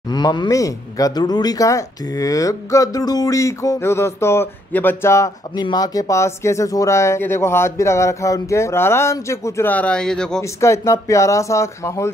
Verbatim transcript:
Mummy गदड़ूड़ी कहाँ है? देख गदड़ूड़ी को। देखो दोस्तों, ये बच्चा अपनी माँ के पास कैसे सो रहा है। ये देखो हाथ भी लगा रखा है उनके और आराम से कुछ रहा है। ये देखो इसका इतना प्यारा सा माहौल